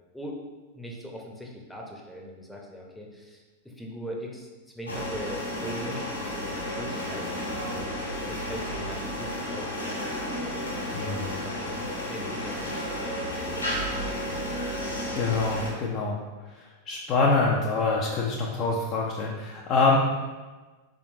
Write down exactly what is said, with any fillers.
o nicht so offensichtlich darzustellen, wenn du sagst: „Ja, okay, Figur X zwinkerte Y und halt das fällt dir dann gut auf, Genau, genau. Spannend. Oh, ich könnte dich noch tausend Fragen stellen. Ähm